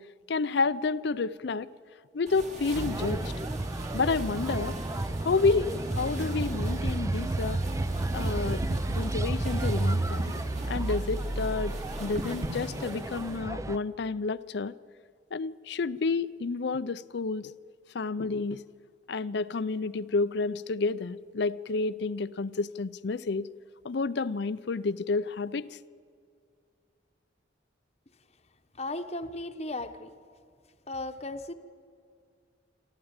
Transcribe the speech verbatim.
can help them to reflect without feeling judged. But I wonder how we how do we maintain this uh, uh, conservation long term, and does it uh, does it just become a one time lecture, and should we involve the schools, families, and the community programs together, like creating a consistent message about the mindful digital habits? I completely agree. Uh, consi-